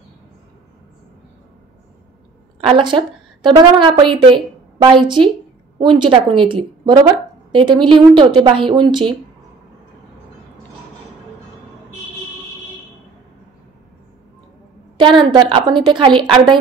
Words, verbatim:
आलं लक्षात? तर बघा मग आपण इथे बाहीची उंची टाकून घेतली बरोबर. तर इथे मी लिहून ठेवते बाही उंची त्यानंतर आपण इथे खाली अर्धा